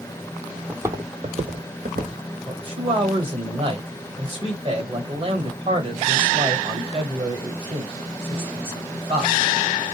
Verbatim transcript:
For two hours in the night, and Sweet Babe, like a lamb departed, his flight on February eighteenth, sixteen sixty-five.